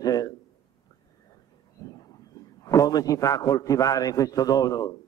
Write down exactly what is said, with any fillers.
come si fa a coltivare questo dono?